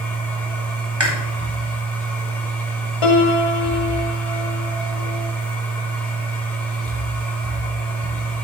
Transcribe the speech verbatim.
(no speech)